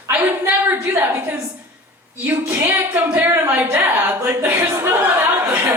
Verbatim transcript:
I would never do that because you can't compare to my dad. Like, there's no one out there.